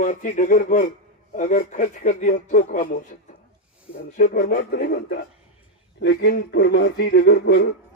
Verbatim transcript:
आर्थिक डगर पर अगर खर्च कर दिया तो काम हो सकता। धन से परमार्थ नहीं बनता, लेकिन परमार्थी डगर पर